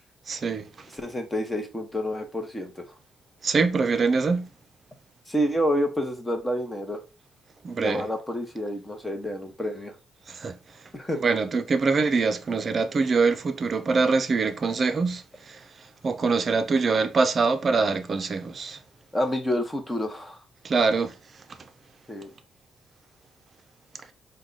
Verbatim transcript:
Sí. sesenta y seis punto nueve por ciento. Sí, ¿prefieren esa? Sí, obvio, pues es dar dinero. Llama a Breve. la policía y no sé, le dan un premio. Bueno, ¿tú qué preferirías? ¿Conocer a tu yo del futuro para recibir consejos? ¿O conocer a tu yo del pasado para dar consejos? A mí yo del futuro. Claro, Sí.